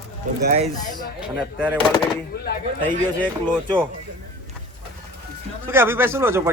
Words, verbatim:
તો ગાઈઝ અને અત્યારે ઓલરેડી થઈ ગયો છે એક લોચો. શું કે અભિભાઈ શું લોચો